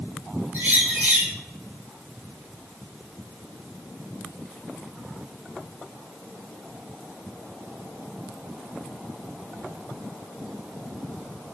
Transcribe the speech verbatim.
(no speech)